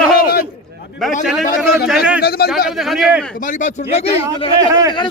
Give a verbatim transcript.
मैं चैलेंज कर रहा हूं, चैलेंज तुम्हारी बात सुनना